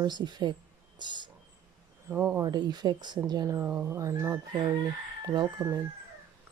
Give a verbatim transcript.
effects or the effects in general are not very welcoming